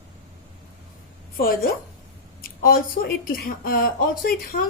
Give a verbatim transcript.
Further, also it uh, also it hung